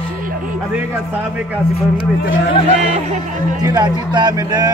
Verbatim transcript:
อันนี้ก็สาวไม่กล้าสิเบิ่งแล้วนี่จะมาที่หน้าที่ตาเหมือนเดิม